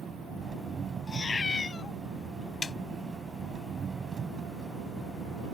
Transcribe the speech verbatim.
(no speech)